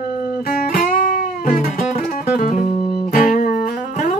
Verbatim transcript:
(no speech)